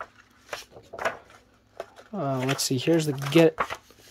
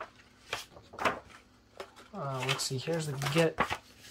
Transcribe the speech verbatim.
Uh, let's see, here's the get